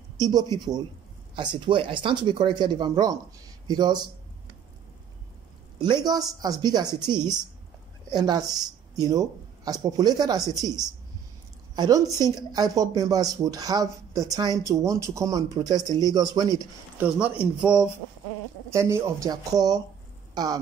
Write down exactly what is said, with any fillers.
Igbo people, as it were. I stand to be corrected if I'm wrong, because Lagos, as big as it is, and as, you know, as populated as it is, I don't think I P O B members would have the time to want to come and protest in Lagos when it does not involve any of their core um,